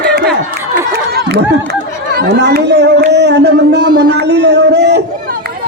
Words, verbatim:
मोनाली ले हो रे, मोनाली ले हो रे।